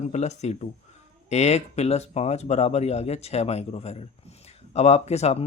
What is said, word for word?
Plus C to, एक plus पाँच बराबर ये आ गया छः माइक्रोफैरड। अब आपके सामने